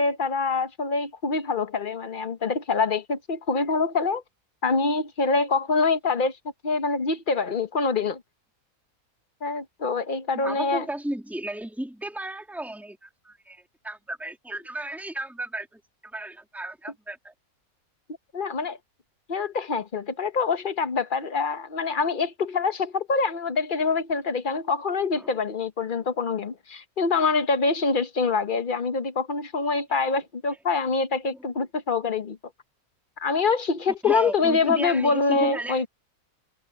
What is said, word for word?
তারা আসলে খুবই ভালো খেলে। মানে আমি তাদের খেলা দেখেছি, খুবই ভালো খেলে। আমি খেলে কখনোই তাদের সাথে মানে জিততে পারিনি কোনোদিনও। হ্যাঁ, তো এই কারণে বাবা কিন্তু আসলে জি- মানে জিততে পারাটা অনেক আসলে টাফ ব্যাপার, খেলতে পারলেই টাফ ব্যাপার, তো জিততে পারাটা তো আরো টাফ ব্যাপার। না মানে খেলতে, হ্যাঁ খেলতে পারে তো অবশ্যই টাফ ব্যাপার। আহ, মানে আমি একটু খেলা শেখার পরে আমি ওদেরকে যেভাবে খেলতে দেখি, আমি কখনোই জিততে পারিনি এই পর্যন্ত কোনো গেম। কিন্তু আমার এটা বেশ ইন্টারেস্টিং লাগে যে আমি যদি কখনো সময় পাই বা সুযোগ পাই, আমি এটাকে একটু গুরুত্ব সহকারে দিব। আমিও শিখেছিলাম হ্যাঁ, তুমি গুরুত্ব যেভাবে দেওয়া মানে কি বললে। শিখে ফেলে। ওই